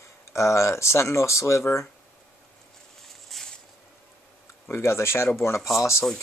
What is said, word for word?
uh, Sentinel Sliver. We've got the Shadowborn Apostle.